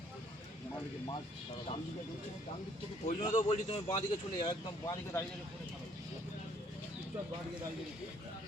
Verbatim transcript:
ওই জন্য তো বলছি তুমি বাঁ দিকে চলে যাও, একদম বাঁ দিকে দাঁড়িয়ে দাঁড়িয়ে ফোনে চালাও, চুপচাপ বাঁ দিকে দাঁড়িয়ে দাঁড়িয়ে